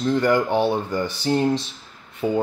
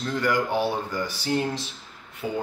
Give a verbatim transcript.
smooth out all of the seams for